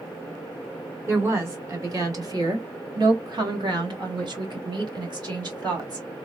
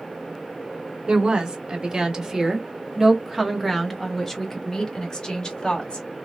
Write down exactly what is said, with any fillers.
There was, I began to fear, no common ground on which we could meet and exchange thoughts.